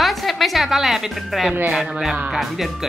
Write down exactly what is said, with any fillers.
ใช่ไม่ใช่อัลตร้าแรร์เป็นเป็นแรร์เหมือนกันแรร์เหมือนกันที่เดือนเกิด